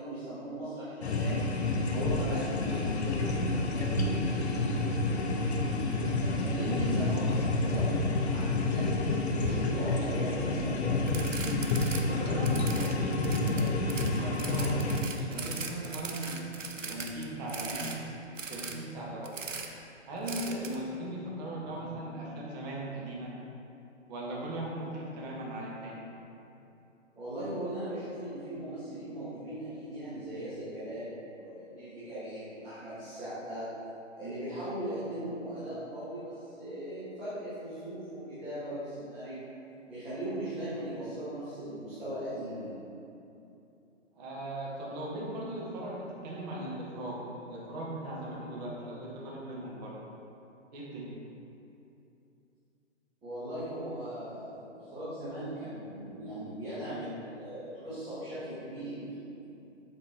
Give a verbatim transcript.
هل المصريين بيفكروا يرجعوا مثلا لأفلام زمان القديمة، ولا كل واحد مختلف تماما عن التاني؟ والله هو اللي انا بشوف انه في ممثلين موهوبين اكيد، يعني زي ياسر جلال ونيللي كريم، احمد السقا، اللي بيحاولوا يقدموا اداء قوي، بس الفرق في الظروف والكتابة والسيناريو بيخليهم مش دايما يوصلوا نفس المستوى القديم يعني. آه طب لو جيت برضو تتفرج تتكلم عن الإخراج الإخراج بتاع زمان ودلوقتي، لو جيت تقارن بينهم برضو، إيه الدنيا؟ والله هو اخراج زمان كان يعني بيدعم ال- القصة بشكل كبير.